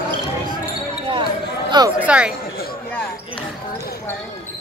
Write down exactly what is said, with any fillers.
Oh, sorry.